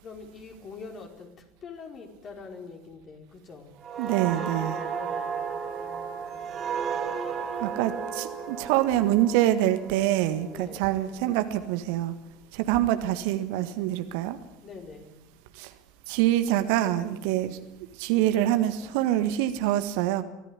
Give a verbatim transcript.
그러면 이 공연은 어떤 특별함이 있다라는 얘긴데, 그죠? 네, 네. 아까 치, 처음에 문제 낼 때 그 잘 생각해 보세요. 제가 한번 다시 말씀드릴까요? 네네. 지휘자가 이렇게 지휘를 하면서 손을 휘저었어요.